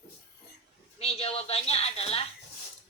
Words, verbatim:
Nih jawabannya adalah